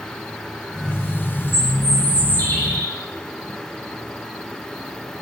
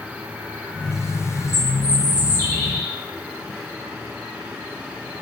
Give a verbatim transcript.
(no speech)